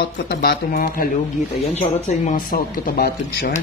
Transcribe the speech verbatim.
South Cotabato mga kalugit. Ayan, shoutout sa yung mga South Cotabato dyan.